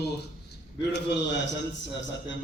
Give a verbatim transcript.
Beautiful uh, sons, uh, Satyam